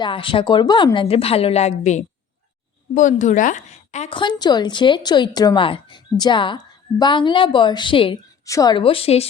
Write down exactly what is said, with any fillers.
তা আশা করব আপনাদের ভালো লাগবে। বন্ধুরা, এখন চলছে চৈত্র মাস, যা বাংলা বর্ষের সর্বশেষ